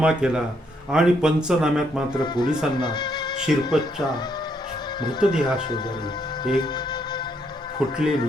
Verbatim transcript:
केला आणि पंचनाम्यात मात्र पोलिसांना शिरपतच्या मृतदेहाशेजारी एक फुटलेली